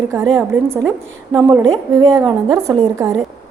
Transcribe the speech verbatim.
இருக்காரு அப்படின்னு சொல்லி நம்மளுடைய விவேகானந்தர் சொல்லியிருக்காரு.